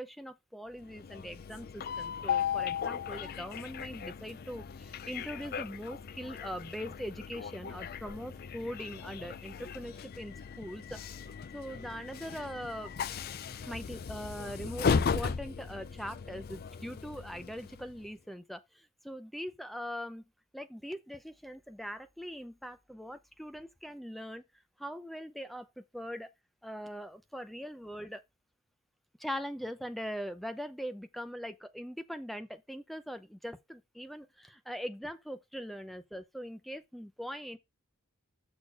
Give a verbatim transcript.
question of policies and exam systems. So, for example, a government might decide to introduce a more skill uh, based education or promote coding and uh, entrepreneurship in schools. So, the another uh, might uh, remove important uh, chapters is due to ideological reasons. Uh, so these um, like these decisions directly impact what students can learn, how well they are prepared uh, for real world challenges, and uh, whether they become like independent thinkers or just even uh, exam focused learners. So in case point